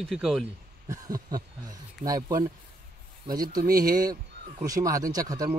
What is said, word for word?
पिकवली नाही पण म्हणजे तुम्ही हे कृषी महाजनच्या खतांमुळे